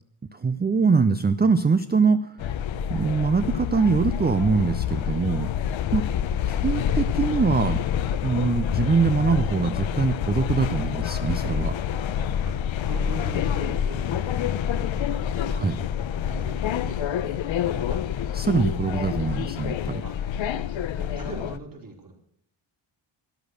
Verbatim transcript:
どうなんでしょうね。多分その人の、うん、学び方によるとは思うんですけれども、ま、基本的には、うん、自分で学ぶ方が絶対に孤独だと思いますよね、それは。はい。さらに孤独だと思いますね、やっぱり。